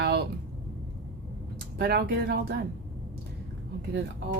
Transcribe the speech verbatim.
out, but I'll get it all done. I'll get it all